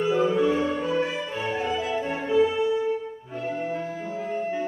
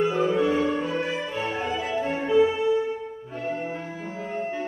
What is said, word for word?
(no speech)